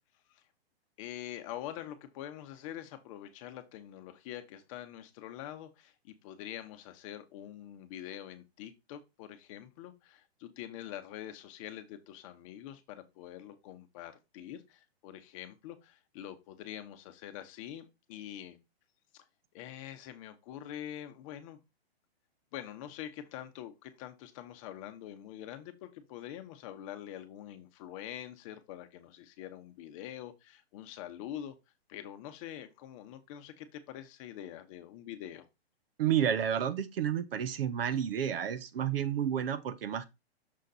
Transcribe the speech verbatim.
Eh, ahora lo que podemos hacer es aprovechar la tecnología que está a nuestro lado y podríamos hacer un video en TikTok, por ejemplo. Tú tienes las redes sociales de tus amigos para poderlo compartir, por ejemplo. Lo podríamos hacer así y eh, se me ocurre, bueno, bueno, no sé qué tanto, qué tanto estamos hablando de muy grande, porque podríamos hablarle a algún influencer para que nos hiciera un video, un saludo, pero no sé cómo, no, que no sé qué te parece esa idea de un video. Mira, la verdad es que no me parece mala idea, es más bien muy buena porque más